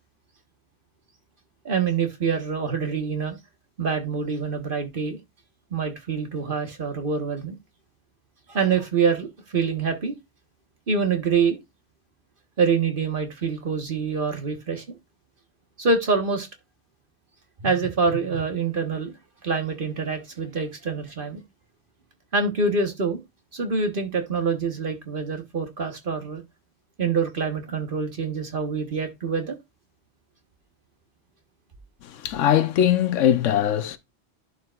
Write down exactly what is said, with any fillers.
I mean, if we are already in a bad mood, even a bright day might feel too harsh or overwhelming. And if we are feeling happy, even a gray, rainy day might feel cozy or refreshing. So it's almost as if our uh, internal climate interacts with the external climate. I'm curious though. So, do you think technologies like weather forecast or indoor climate control changes how we react to weather? I think it does.